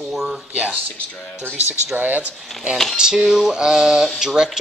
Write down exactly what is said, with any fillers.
four, yeah, thirty-six dryads, thirty-six dryads, and two uh, director.